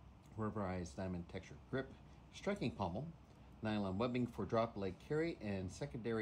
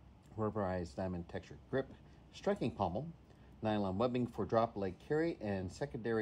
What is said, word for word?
rubberized diamond texture grip, striking pommel, nylon webbing for drop leg carry, and secondary